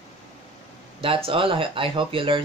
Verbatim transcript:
That's all. I, I hope you learned